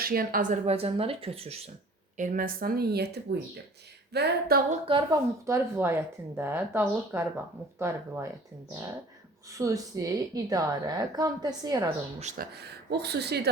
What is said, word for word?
yaşayan Azərbaycanları köçürsün. Ermənistanın niyyəti bu idi. Və Dağlıq Qarabağ Muxtar Vilayətində, Dağlıq Qarabağ Muxtar Vilayətində xüsusi idarə komitəsi yaradılmışdı. Bu xüsusi idarə